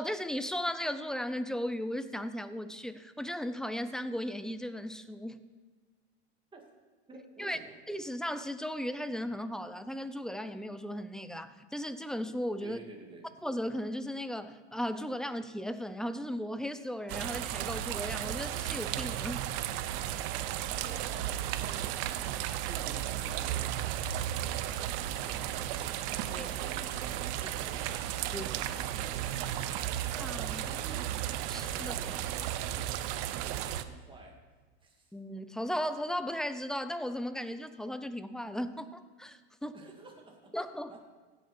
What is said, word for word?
但是你说到这个诸葛亮跟周瑜，我就想起来，我去，我真的很讨厌《三国演义》这本书，因为历史上其实周瑜他人很好的，他跟诸葛亮也没有说很那个啊。但是这本书，我觉得对对对他作者可能就是那个呃诸葛亮的铁粉，然后就是抹黑所有人，然后再抬高诸葛亮，我觉得这是有病的。嗯，曹操曹操不太知道，但我怎么感觉就曹操就挺坏的。